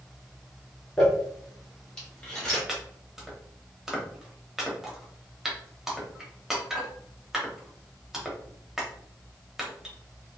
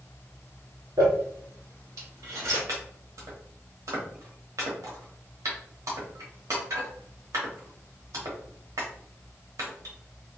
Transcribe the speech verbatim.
(no speech)